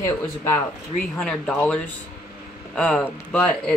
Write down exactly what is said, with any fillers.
It was about three hundred dollars, uh, but it